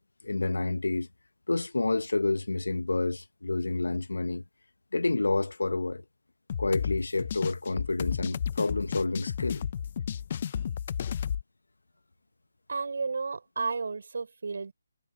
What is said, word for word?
In the nineties, those small struggles, missing bus, losing lunch money, getting lost for a while, quietly shaped our confidence and problem solving skill. And you know, I also feel